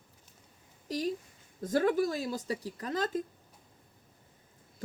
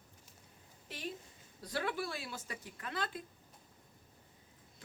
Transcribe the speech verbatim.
І зробила їм ось такі канати.